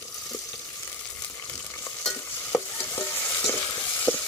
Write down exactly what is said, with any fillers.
(no speech)